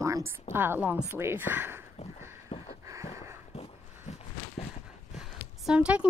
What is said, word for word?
arms, uh, long sleeve. So I'm taking